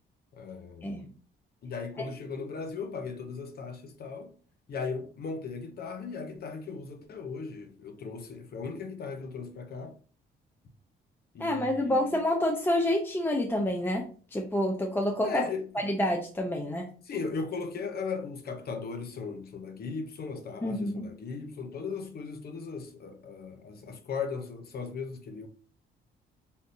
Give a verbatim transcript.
É. E daí, quando É. chegou no Brasil, eu paguei todas as taxas e tal. E aí eu montei a guitarra e é a guitarra que eu uso até hoje. Eu trouxe, foi a única guitarra que eu trouxe pra cá. É, mas o bom é que você E montou do seu jeitinho ali também, né? Tipo, tu colocou peça de é, qualidade também, né? sim, eu, eu coloquei ah, os captadores são, são da Gibson, as tarraxas são da Uhum. Gibson, todas as coisas, todas as, ah, ah, as, as cordas são as mesmas que ele